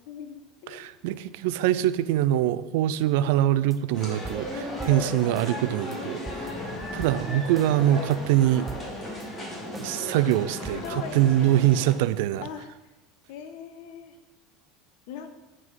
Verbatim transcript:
で、結局最終的にあの、報酬が払われることもなく、返信があることなく、ただ僕があの、勝手に作業をして勝手に納品しちゃったみたいな。あ、へえ、な、